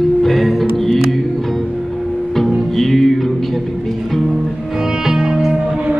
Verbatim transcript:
And you, you can be me.